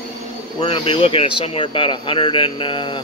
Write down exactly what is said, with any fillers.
we're going to be looking at somewhere about one hundred and uh,